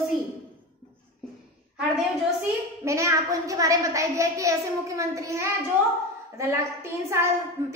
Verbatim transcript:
हरदेव जोशी, मैंने आपको इनके बारे में बता दिया कि ऐसे मुख्यमंत्री हैं जो तीन साल